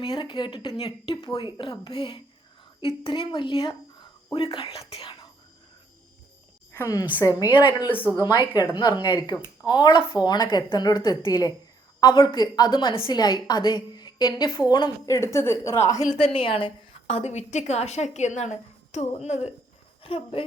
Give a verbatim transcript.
മീറ കേട്ടിട്ട് ഞെട്ടിപ്പോയി. റബ്ബേ, ഇത്രയും വലിയ ഒരു കള്ളത്തിയാണോ? സമീർ അതിനുള്ളിൽ സുഖമായി കിടന്നുറങ്ങായിരിക്കും. ഓളെ ഫോണൊക്കെ എത്തേണ്ടടുത്ത് എത്തിയില്ലേ. അവൾക്ക് അത് മനസ്സിലായി. അതെ, എൻ്റെ ഫോണും എടുത്തത് റാഹിൽ തന്നെയാണ്. അത് വിറ്റ് കാശാക്കിയെന്നാണ് തോന്നുന്നത്. റബ്ബേ,